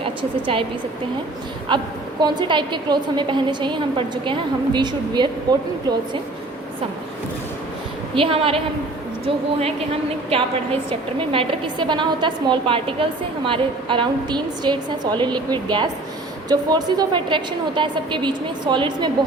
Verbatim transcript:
अच्छे से चाय पी सकते हैं। अब कौन से टाइप के क्लोथ्स हमें पहनने चाहिए हम पढ़ चुके हैं। हम we should where cotton clothes in summer. ये हमारे हम जो वो हैं कि हमने क्या पढ़ा है इस चैप्टर में। मैटर किससे बना होता है? स्मॉल पार्टिकल से। हमारे अराउंड तीन स्टेट्स हैं, सॉलिड, लिक्विड, गैस। जो फोर्सेस ऑफ अट्रैक्शन होता है सबके बीच में, सॉलिड्स में